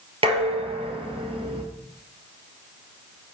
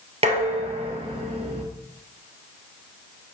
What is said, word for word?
(no speech)